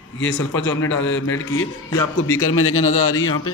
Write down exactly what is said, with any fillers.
ये सल्फर जो हमने मेल्ट की है ये आपको बीकर में देखें नज़र आ रही है यहाँ पे।